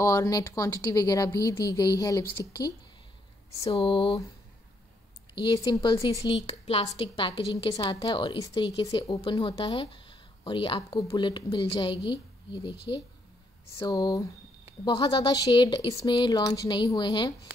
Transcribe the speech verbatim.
और net quantity वगैरह भी दी गई है लिपस्टिक की। सो ये सिंपल सी स्लीक प्लास्टिक पैकेजिंग के साथ है और इस तरीके से ओपन होता है और ये आपको बुलेट मिल जाएगी, ये देखिए। सो बहुत ज़्यादा शेड इसमें लॉन्च नहीं हुए हैं,